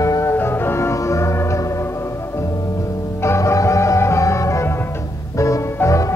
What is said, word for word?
(no speech)